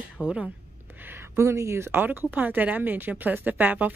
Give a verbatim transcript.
Hold on. We're going to use all the coupons that I mentioned plus the five off